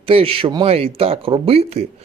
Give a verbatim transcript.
те, що має і так робити,